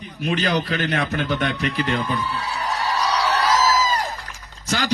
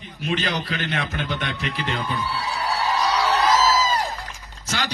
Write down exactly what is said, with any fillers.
મૂળિયા ઉખેડીને આપણે બધા ફેંકી દેવા પડે.